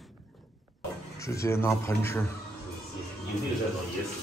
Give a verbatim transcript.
直接拿盆吃。有那个在老爷子。